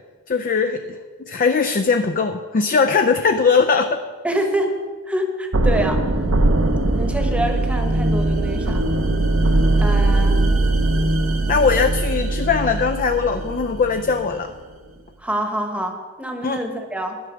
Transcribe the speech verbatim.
就是还是时间不够，需要看的太多了。对啊，你确实要是看的太多就那啥。呃，那我要去吃饭了，刚才我老公他们过来叫我了。好好好，那我们下次再聊。